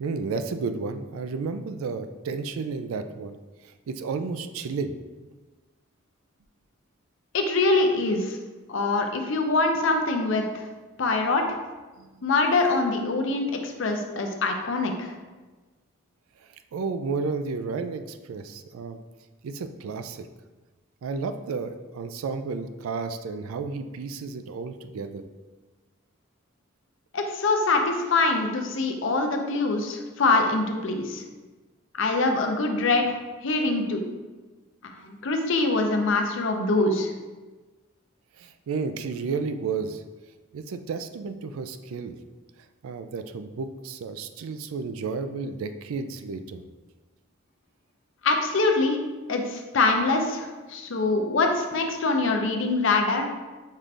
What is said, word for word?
Hmm, that's a good one. I remember the tension in that one. It's almost chilling. It really is. Or if you want something with Pirate, Murder on the Orient Express is iconic. Oh, Murder on the Orient Express. Uh, it's a classic. I love the ensemble cast and how he pieces it all together. It's so satisfying to see all the clues fall into place. I love a good red herring too. And Christie was a master of those. Mm, she really was. It's a testament to her skill uh, that her books are still so enjoyable decades later. Absolutely, it's timeless. So, what's next on your reading radar?